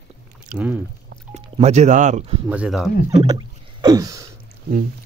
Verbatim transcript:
मजेदार मजेदार